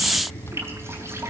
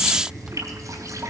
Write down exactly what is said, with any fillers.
(no speech)